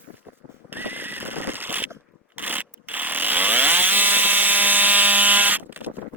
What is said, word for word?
(no speech)